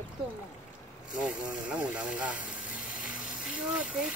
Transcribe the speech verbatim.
No, no, no, no, no, no.